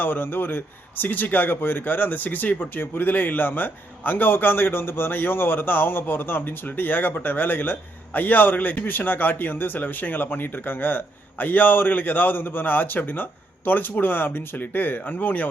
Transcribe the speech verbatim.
அவர் வந்து ஒரு சிகிச்சைக்காக போயிருக்காரு. அந்த சிகிச்சையை பற்றிய புரிதலே இல்லாமல் அங்கே உட்காந்துக்கிட்டு வந்து பார்த்தீங்கன்னா இவங்க வரதான் அவங்க போகிறதும் அப்படின்னு சொல்லிட்டு ஏகப்பட்ட வேலைகளை ஐயா அவர்கள் எக்ஸிபிஷனாக காட்டி வந்து சில விஷயங்களை பண்ணிட்டு இருக்காங்க. ஐயா அவர்களுக்கு ஏதாவது வந்து பார்த்தீங்கன்னா ஆச்சு அப்படின்னா தொலைச்சு போடுவேன் அப்படின்னு சொல்லிட்டு அன்புமணி